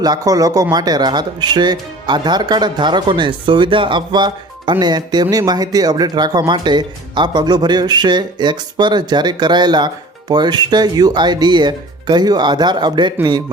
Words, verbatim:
લાખો લોકો માટે રાહત. શ્રી આધાર કાર્ડ ધારકોને સુવિધા આપવા અને તેમની માહિતી અપડેટ રાખવા માટે આ પગલું ભર્યું છે. એક્સ પર જારી કરાયેલા પોસ્ટ યુઆઈડીએ કહ્યું, આધાર અપડેટની